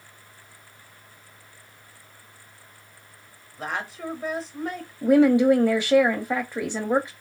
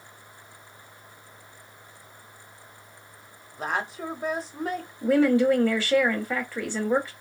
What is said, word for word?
That's your best make. Women doing their share in factories and work